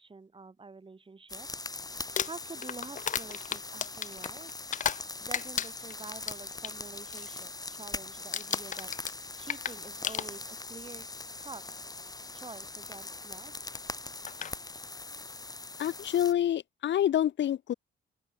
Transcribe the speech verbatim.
reflection of a relationship. How could love persist afterwards? Doesn't the survival of some relationships challenge the idea that cheating is always a clear cut choice against love? Actually, I don't think